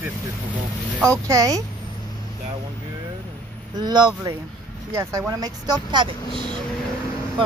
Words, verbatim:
Okay. That one good. Lovely. Yes, I want to make stuffed cabbage.